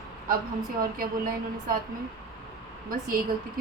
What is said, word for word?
अब हमसे और क्या बोला इन्होंने साथ में, बस यही गलती थी